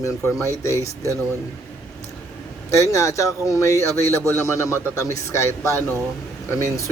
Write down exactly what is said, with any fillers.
Yun, for my taste, ganun. Eh nga, tsaka kung may available naman na matatamis kahit paano, I mean,